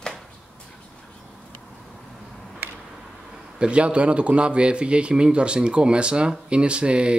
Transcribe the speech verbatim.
Παιδιά, το ένα το κουνάβι έφυγε, έχει μείνει το αρσενικό μέσα, είναι σε